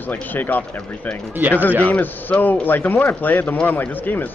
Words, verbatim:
Just like shake off everything. Yeah. Because this yeah. game is so like the more I play it, the more I'm like this game is